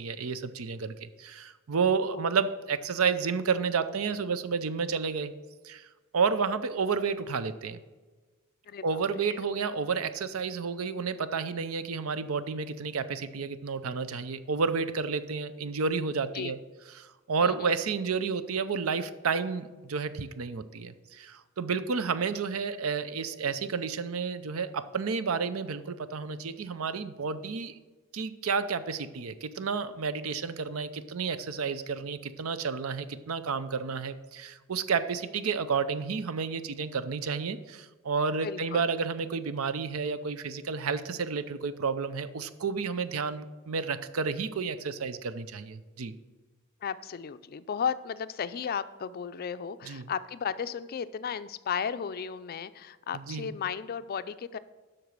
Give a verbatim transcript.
है ये सब चीज़ें करके। वो मतलब एक्सरसाइज़ जिम करने जाते हैं, सुबह-सुबह जिम में चले गए और वहाँ पे ओवरवेट उठा लेते हैं। अरे बाप रे! ओवरवेट हो गया, ओवर एक्सरसाइज़ हो गई, उन्हें पता ही नहीं है कि हमारी बॉडी में कितनी कैपेसिटी है, कितना उठाना चाहिए। ओवरवेट कर लेते हैं, इंज्यूरी हो जाती जी। है और हुँ, वो हुँ। ऐसी इंज्यूरी होती है, वो लाइफ़ टाइम जो है ठीक नहीं होती है। तो बिल्कुल हमें जो है अ, इस ऐसी कंडीशन में जो है अपने बारे में बिल्कुल पता होना चाहिए कि हमारी बॉडी की क्या कैपेसिटी है, कितना मेडिटेशन करना है, कितनी एक्सरसाइज़ करनी है, कितना चलना है, कितना काम करना है। उस कैपेसिटी के अकॉर्डिंग ही हमें ये चीज़ें करनी चाहिए और कई बिल्कुल। बार अगर हमें कोई बीमारी है या कोई फिज़िकल हेल्थ से रिलेटेड कोई प्रॉब्लम है, उसको भी हमें ध्यान में रखकर ही कोई एक्सरसाइज़ करनी चाहिए। जी। एब्सोल्युटली, बहुत मतलब सही आप बोल रहे हो। जी। आपकी बातें सुन के इतना इंस्पायर हो रही हूँ मैं, जी। आपसे माइंड और बॉडी के